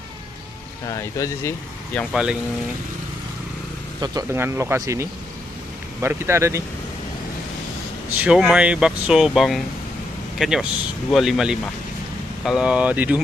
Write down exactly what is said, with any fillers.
Nah, itu aja sih yang paling cocok dengan lokasi ini. Baru kita ada nih siomay bakso Bang Kenyos dua lima lima. Kalau di